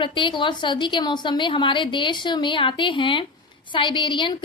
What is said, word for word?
प्रत्येक वर्ष सर्दी के मौसम में हमारे देश में आते हैं। साइबेरियन